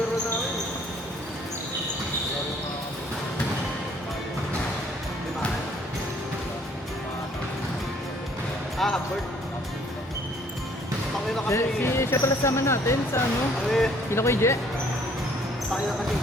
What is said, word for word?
Ah, Bert. Pakita kasi. Si, siya pala sama natin sa ano? Sino kay Je? Pakita kasi.